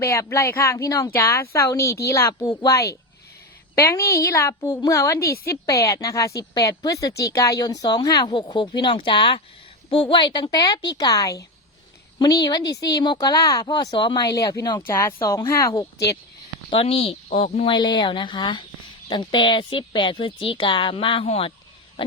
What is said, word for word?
แบบไร่ข้างพี่น้องจ๋าเสานี่ที่ลาปลูกไว้แปลงนี้ยีลาปลูกเมื่อวันที่สิบแปดนะคะสิบแปดพฤศจิกายนสองห้าหกหกพี่น้องจ๋าปลูกไว้ตั้งแต่ปีกายมื้อนี้วันที่สี่มกราพ่อสอใหม่แล้วพี่น้องจ๋าสองห้าหกเจ็ดตอนนี้ออกหน่วยแล้วนะคะตั้งแต่สิบแปดพฤศจิกามาหอด